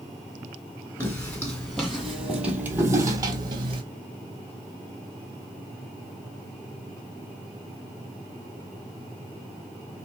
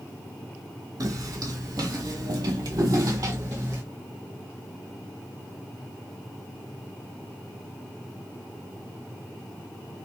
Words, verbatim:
(no speech)